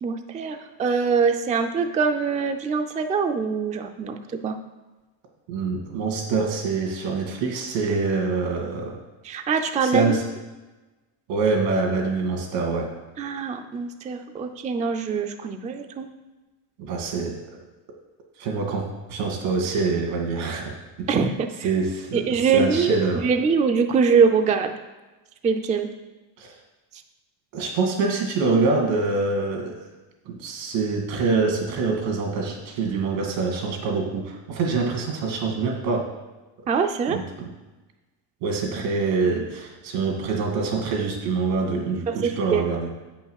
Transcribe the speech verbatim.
Water. Euh, c'est un peu comme euh, Vinland Saga ou genre n'importe quoi? Hmm, Monster, c'est sur Netflix, c'est euh, Ah, tu parles c'est un- d'anime? ouais, ma- l'anime Monster, ouais. Ah, Monster. Ok, non, je, je connais pas du tout. Bah, c'est fais-moi confiance toi aussi et va lire. C'est Et c'est je un lis, je chef-d'œuvre. lis ou du coup je regarde. Tu fais lequel? Je pense même si tu le regardes, euh, c'est très c'est très représentatif du manga, ça change pas beaucoup. En fait, j'ai l'impression que ça change même pas. Ah ouais, c'est vrai? Ouais, c'est très c'est une représentation très juste du manga, de- du Genre coup c'est tu peux le fidèle. regarder.